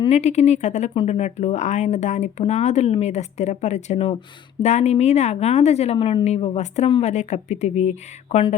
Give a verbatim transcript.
ఎన్నటికీ కదలకుండునట్లు ఆయన దాని పునాదుల మీద స్థిరపరచెను. దాని మీద అగాధ జలములను నీవు వస్త్రం వలె కప్పితివి. కొండ